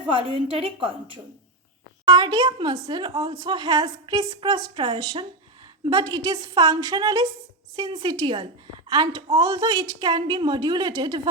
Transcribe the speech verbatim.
voluntary control. Cardiac muscle also has crisscross striation, but it is functionally syncytial, and although it can be modulated